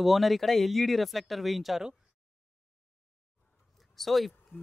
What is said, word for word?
Owner ఇక్కడ LED reflector వేయించారు. So